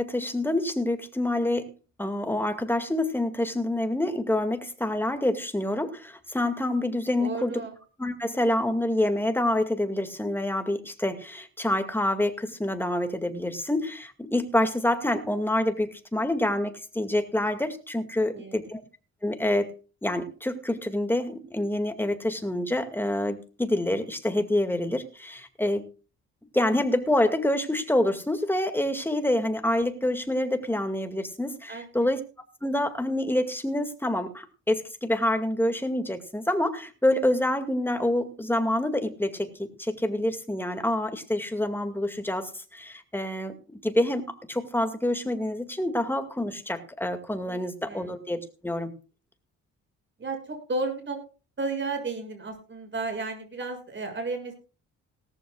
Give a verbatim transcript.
taşındığın için büyük ihtimalle, aaa, o arkadaşların da senin taşındığın evini görmek isterler diye düşünüyorum. Sen tam bir düzenini Doğru. kurduktan sonra mesela onları yemeğe davet edebilirsin veya bir, işte, çay, kahve kısmına davet edebilirsin. İlk başta zaten onlar da büyük ihtimalle gelmek isteyeceklerdir. Çünkü dediğim Evet. gibi, eee, yani, Türk kültüründe yeni eve taşınınca, eee, gidilir, işte, hediye verilir. Eee, yani, hem de bu arada görüşmüş de olursunuz ve, eee, şeyi de, hani, aylık görüşmeleri de planlayabilirsiniz. Evet. Dolayısıyla aslında, hani, iletişiminiz tamam, eskisi gibi her gün görüşemeyeceksiniz ama böyle özel günler, o zamanı da iple çeki çekebilirsin, yani. "A, işte, şu zaman buluşacağız." eee, gibi hem a çok fazla görüşmediğiniz için daha konuşacak, eee, konularınız da olur diye düşünüyorum. Ya, çok doğru bir noktaya değindin aslında. Yani, biraz, eee, araya mes